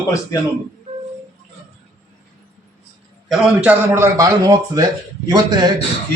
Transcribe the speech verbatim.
ಪರಿಸ್ಥಿತಿ ಅನ್ನೋದು ಕೆಲವೊಂದು ವಿಚಾರದ ನೋಡಿದಾಗ ಬಹಳ ನೋವಾಗ್ತದೆ. ಇವತ್ತೇ